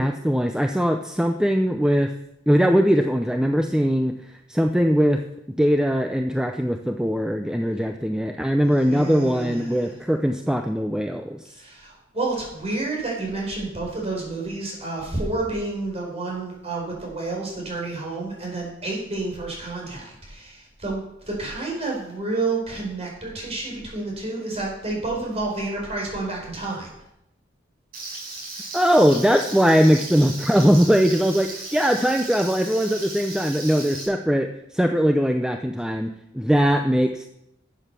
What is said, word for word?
That's the one. I saw something with, no, that would be a different one because I remember seeing something with Data interacting with the Borg and rejecting it. And I remember another one with Kirk and Spock and the whales. Well, it's weird that you mentioned both of those movies, uh, four being the one uh, with the whales, The Journey Home, and then eight being First Contact. The the kind of real connector tissue between the two is that they both involve the Enterprise going back in time. Oh, that's why I mixed them up probably, because I was like, yeah, time travel, everyone's at the same time, but no, they're separate, separately going back in time. That makes